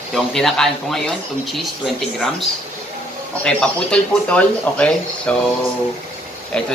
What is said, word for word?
Yung kinakain ko ngayon, itong cheese, twenty grams. Okay, paputol-putol. Okay, so